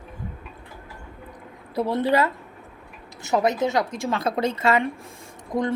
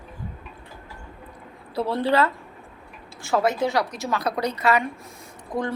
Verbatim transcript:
তো বন্ধুরা, সবাই তো সব কিছু মাখা করেই খান। কুল